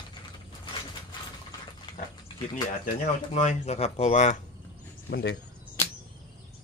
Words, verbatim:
คลิปนี้อาจจะยาวจักหน่อยนะครับเพราะว่ามันเด็ก